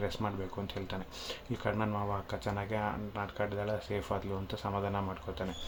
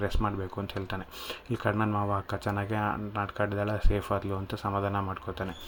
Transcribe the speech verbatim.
Rest ಮಾಡಬೇಕು ಅಂತ ಹೇಳ್ತಾನೆ. ಇಲ್ಲಿ ಕಣ್ಣನ ಮಾವ ಅಕ್ಕ ಚೆನ್ನಾಗೆ ನಾಟಕ ಆಡಿದಾಳೆ, ಸೇಫ್ ಆದ್ಲು ಅಂತ ಸಮಾಧಾನ ಮಾಡ್ಕೋತಾನೆ.